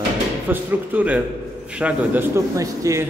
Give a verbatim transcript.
Инфраструктура в шаговой доступности,